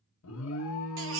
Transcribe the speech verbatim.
(no speech)